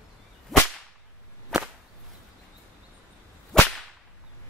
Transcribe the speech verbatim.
(no speech)